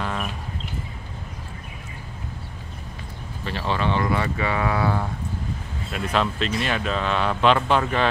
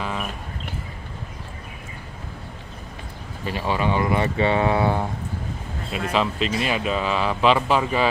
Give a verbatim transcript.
banyak orang olahraga, dan di samping ini ada bar-bar guys.